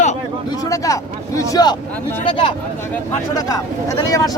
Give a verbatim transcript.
দুইশো টাকা দুইশো দুইশো টাকা পাঁচশো টাকা